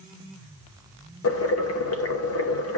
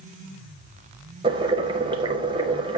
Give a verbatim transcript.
(no speech)